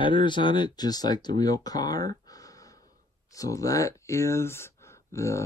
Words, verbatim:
headers on it, just like the real car. So that is the